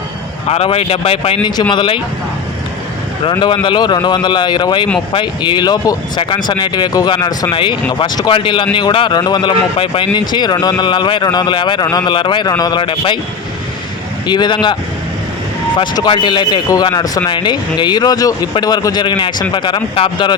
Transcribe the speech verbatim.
అరవై డెబ్బై పైనుంచి మొదలై రెండు వందలు రెండు వందల ఇరవై ముప్పై ఈ లోపు సెకండ్స్ అనేటివి ఎక్కువగా నడుస్తున్నాయి. ఇంకా ఫస్ట్ క్వాలిటీలు అన్నీ కూడా రెండు వందల ముప్పై పైనుంచి రెండు వందల నలభై రెండు వందల యాభై రెండు వందల అరవై రెండు వందల డెబ్బై ఈ విధంగా ఫస్ట్ క్వాలిటీలు అయితే ఎక్కువగా నడుస్తున్నాయండి. ఇంకా ఈరోజు ఇప్పటి వరకు జరిగిన యాక్షన్ ప్రకారం టాప్ ధర